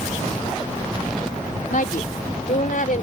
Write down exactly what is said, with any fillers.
Mikey, doing that in